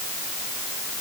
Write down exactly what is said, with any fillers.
(no speech)